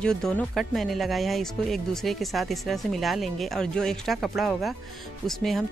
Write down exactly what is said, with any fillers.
जो दोनों कट मैंने लगाया है इसको एक दूसरे के साथ इस तरह से मिला लेंगे और जो एक्स्ट्रा कपड़ा होगा उसमें हम